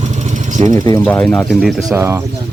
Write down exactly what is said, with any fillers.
Then ito yung bahay natin dito sa